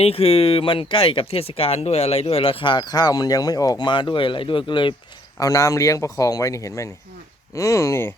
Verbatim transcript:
นี่คือมันใกล้กับเทศกาลด้วยอะไรด้วยราคาข้าวมันยังไม่ออกมาด้วยอะไรด้วยก็เลยเอาน้ำเลี้ยงประคองไว้นี่เห็นไหมนี่อืมนี่